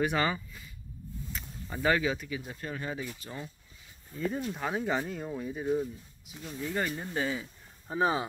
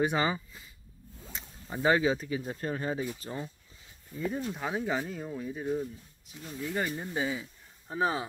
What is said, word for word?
더 이상 안 달게 어떻게 이제 표현을 해야 되겠죠. 얘들은 다는 게 아니에요. 얘들은 지금 얘가 있는데 하나